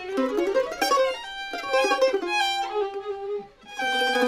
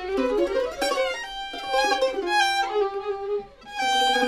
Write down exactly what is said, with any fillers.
(no speech)